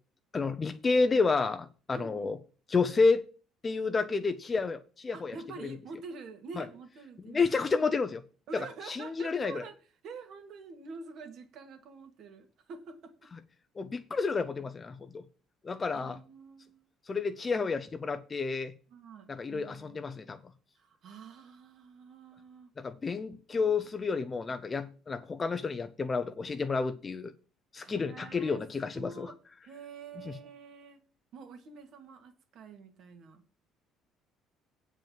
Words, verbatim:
あの、理系では、あの、女性っていうだけでチヤチヤホヤしてくれるんですよ。ね、はい、めちゃくちゃモテるんですよ。だから信じられないぐらい。え、本当にすごい実感がこもってる。はい、もうびっくりするぐらいモテますよね、本当。だから、それでチヤホヤしてもらって、なんかいろいろ遊んでますね、多分。なんか勉強するよりも、なんかや、なんか他の人にやってもらうとか教えてもらうっていうスキルに長けるような気がしますわ。へー、もうお姫様扱いみたいな。